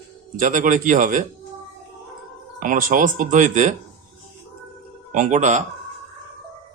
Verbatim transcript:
যাতে করে কি হবে, আমরা সহজ পদ্ধতিতে অঙ্কটা